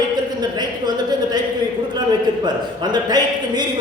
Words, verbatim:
இந்த டைத்துக்கு வந்துட்டு இந்த டைத்துக்கு கொடுக்கலான்னு வச்சிருப்பார். அந்த டைத்துக்கு மீறி